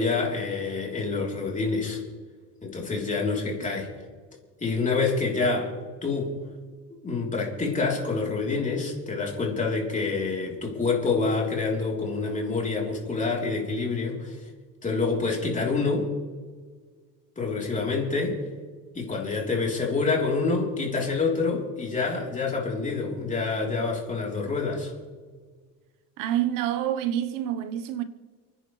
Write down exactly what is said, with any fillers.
ya eh, en los rodines, entonces ya no se cae. Y una vez que ya tú mm, practicas con los rodines, te das cuenta de que tu cuerpo va creando como una memoria muscular y de equilibrio. Entonces luego puedes quitar uno progresivamente y cuando ya te ves segura con uno, quitas el otro y ya, ya has aprendido, ya, ya vas con las dos ruedas. Ay, no, buenísimo, buenísimo.